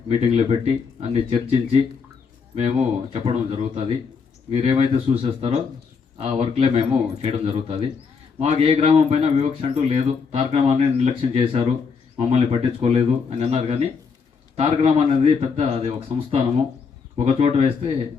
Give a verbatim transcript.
మీటింగ్లో పెట్టి అన్ని చర్చించి మేము చెప్పడం జరుగుతుంది. మీరేమైతే సూచిస్తారో ఆ వర్క్లే మేము చేయడం జరుగుతుంది. మాకు ఏ గ్రామం పైన వివక్ష అంటూ లేదు. తారగ్రామాన్ని నిర్లక్ష్యం చేశారు, మమ్మల్ని పట్టించుకోలేదు అని అన్నారు. కానీ తారగ్రామం అనేది పెద్ద అది ఒక సంస్థానము, ఒక చోట వేస్తే